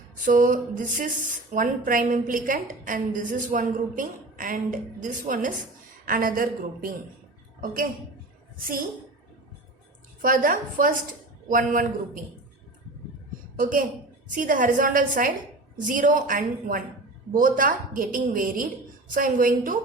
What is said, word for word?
So this is one prime implicant and this is one grouping and this one is another grouping. Okay. See, for the first one one grouping. Okay. See the horizontal side, zero and one. Both are getting varied. So I am going to